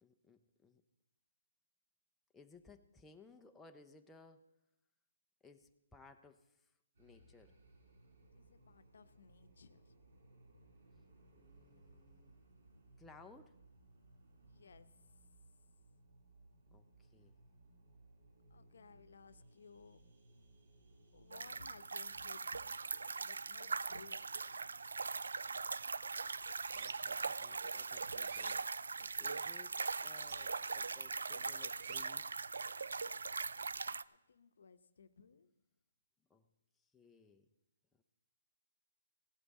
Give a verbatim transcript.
Mm, mm, mm. Is it a thing or is it a is part of nature? It is a part of nature. Mm, cloud? Yes. Okay. Okay, I will ask you what has been put but not breathe. What has a heart but a breathing? Is it uh, a vegetable, a fruit? I think vegetable. Okay.